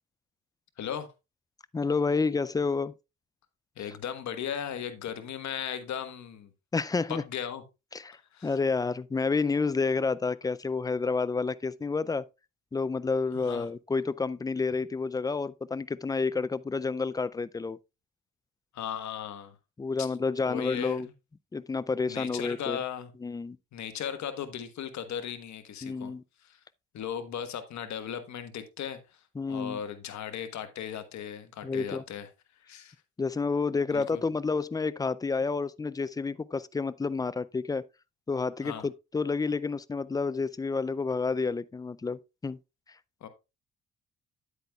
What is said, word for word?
Hello. Hello भाई, कैसे हो? एकदम बढ़िया है, ये गर्मी में एकदम पक गया हूँ। अरे यार, मैं भी न्यूज़ देख रहा था कैसे वो हैदराबाद वाला केस नहीं हुआ था। लोग मतलब हाँ अ, कोई तो कंपनी ले रही थी वो जगह, और पता नहीं कितना एकड़ का पूरा जंगल काट रहे थे लोग। हाँ, पूरा मतलब वही जानवर है। लोग इतना परेशान हो नेचर गए का थे। हम्म। नेचर का तो बिल्कुल कदर ही नहीं है किसी को। हम्म। लोग बस अपना डेवलपमेंट देखते हैं हम्म। और झाड़े काटे जाते हैं, वही काटे तो। जाते हैं। जैसे मैं वो देख रहा था बिल्कुल। तो मतलब उसमें एक हाथी आया और उसने जेसीबी को कस के मतलब मारा, ठीक है। तो हाथी के हाँ। खुद तो लगी, लेकिन उसने मतलब जेसीबी वाले को भगा दिया, लेकिन मतलब हम्म।